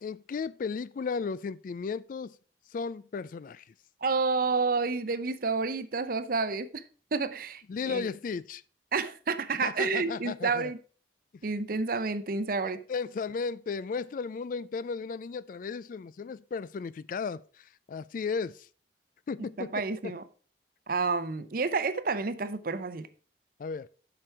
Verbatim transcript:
¿En qué película los sentimientos son personajes? Ay, de mis favoritas, ¿lo sabes? Lilo y Eh, Stitch. Instaurit, intensamente Instaurit. Intensamente, muestra el mundo interno de una niña a través de sus emociones personificadas. Así es. Está padrísimo. Am, y esta, esta también está súper fácil. A ver.